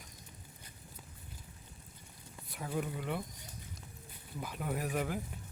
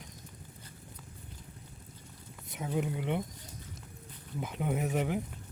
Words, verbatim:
ছাগলগুলো ভালো হয়ে যাবে।